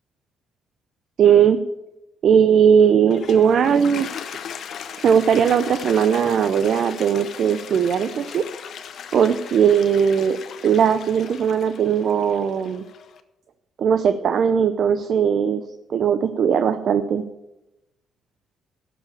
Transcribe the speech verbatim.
Sí, y igual me gustaría la otra semana voy a tener que estudiar, eso sí, porque la siguiente semana tengo, tengo certamen, entonces tengo que estudiar bastante.